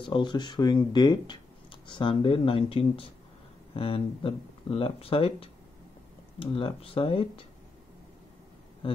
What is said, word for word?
It's also showing date, Sunday nineteenth, and the left side left side